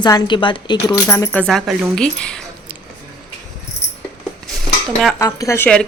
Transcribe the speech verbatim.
रमज़ान के बाद एक रोज़ा मैं कज़ा कर लूँगी, तो मैं आपके साथ शेयर